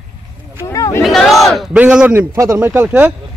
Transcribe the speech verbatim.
Bangalore. Bangalore ni father Michael ke?